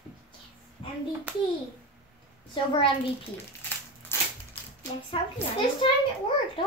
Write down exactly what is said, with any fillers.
M V P. Silver M V P. Next time, this time it worked.